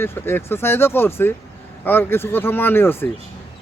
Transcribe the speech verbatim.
এক্সারসাইজও করছি আর কিছু কথা মানিয়েছি।